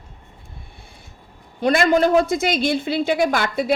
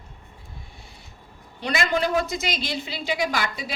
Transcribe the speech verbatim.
ওনার মনে হচ্ছে যে এই গিল্ট ফিলিংটাকে বাড়তে